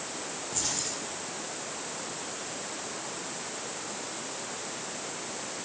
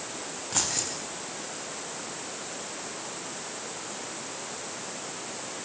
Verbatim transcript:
(no speech)